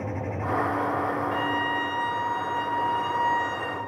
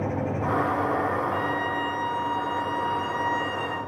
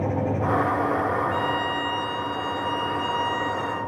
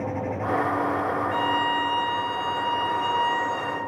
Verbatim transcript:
(no speech)